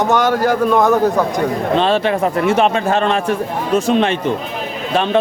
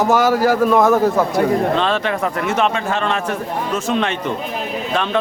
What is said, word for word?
আমার যাতে ন হাজার টাকা চাচ্ছি ন হাজার টাকা চাচ্ছেন, কিন্তু আপনার ধারণা আছে রসুন নাই তো দামটা